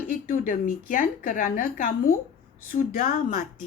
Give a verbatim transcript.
Itu demikian kerana kamu sudah mati.